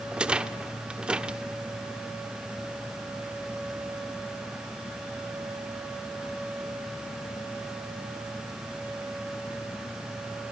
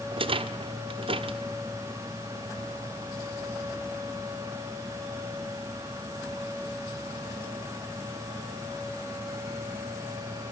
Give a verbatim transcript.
(no speech)